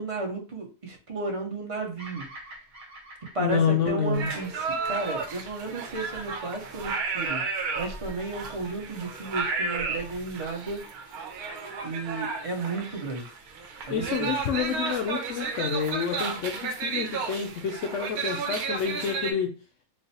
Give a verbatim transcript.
Naruto explorando o navio. E parece não, até não um ambiente. Cara, eu não lembro se esse é no clássico ou no filme, mas também é um conjunto de filmes que não agregam em nada e é muito grande. Esse é o grande problema do Naruto, né, cara? É uma quantidade de filmes que tem, porque se você parar pra pensar também tem aquele